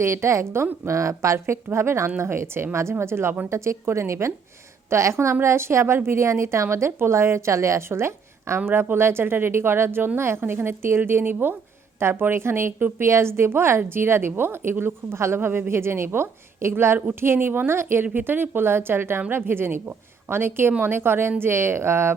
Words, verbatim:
এটা একদম পারফেক্টভাবে রান্না হয়েছে। মাঝে মাঝে লবণটা চেক করে নেবেন। তো এখন আমরা আসি আবার বিরিয়ানিতে আমাদের পোলাওয়ের চালে। আসলে আমরা পোলাওয়ের চালটা রেডি করার জন্য এখন এখানে তেল দিয়ে নিব, তারপর এখানে একটু পেঁয়াজ দেব আর জিরা দেব, এগুলো খুব ভালোভাবে ভেজে নিব। এগুলো আর উঠিয়ে নিব না, এর ভিতরে পোলাওয়ের চালটা আমরা ভেজে নিব। অনেকে মনে করেন যে